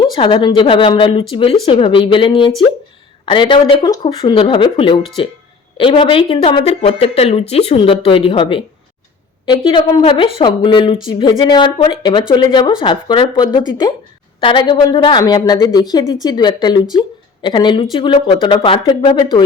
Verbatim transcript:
সাধারণ যেভাবে আমরা লুচি বেলি সেইভাবেই বেলে নিয়েছি। আর এটাও দেখুন খুব সুন্দরভাবে ফুলে উঠছে। এইভাবেই কিন্তু আমাদের প্রত্যেকটা লুচি সুন্দর তৈরি হবে। একই রকমভাবে সবগুলো লুচি ভেজে নেওয়ার পর এবার চলে যাব সার্ভ করার পদ্ধতিতে। তার আগে বন্ধুরা আমি আপনাদের দেখিয়ে দিচ্ছি দু একটা লুচি, এখানে লুচিগুলো কতটা পারফেক্টভাবে তৈরি